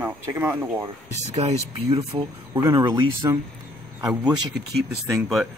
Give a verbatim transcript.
out. Take him out in the water. This guy is beautiful. We're gonna release him. I wish I could keep this thing, but